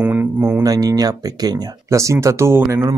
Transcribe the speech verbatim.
como una niña pequeña. La cinta tuvo un enorme